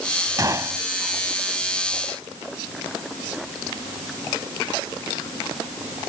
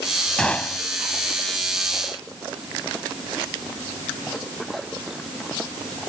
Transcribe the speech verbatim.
(no speech)